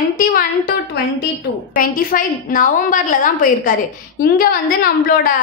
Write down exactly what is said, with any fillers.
Twenty one to twenty two twenty five நவம்பரில் தான் போயிருக்காரு. இங்கே வந்து நம்மளோட